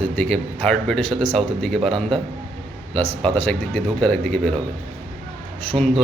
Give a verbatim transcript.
দিকে থার্ড বেডের সাথে সাউথের দিকে বারান্দা, প্লাস বাতাস একদিক দিয়ে ঢুকলে আর একদিকে বের হবে। সুন্দর